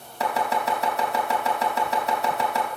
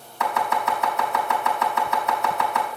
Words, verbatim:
(no speech)